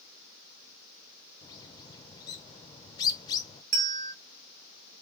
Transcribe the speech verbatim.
(no speech)